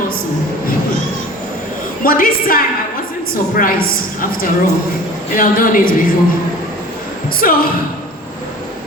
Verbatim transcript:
But this time I wasn't surprised after all. And I've done it before. So